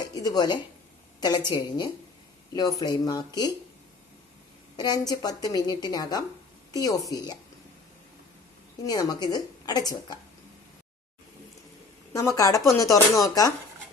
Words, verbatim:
ഇതുപോലെ തിളച്ച് കഴിഞ്ഞ് ലോ ഫ്ലെയിം ആക്കി ഒരു അഞ്ച് പത്ത് മിനിറ്റിനകം തീ ഓഫ് ചെയ്യാം. ഇനി നമുക്കിത് അടച്ചു വെക്കാം. നമുക്ക് അടപ്പൊന്ന് തുറന്നു നോക്കാം.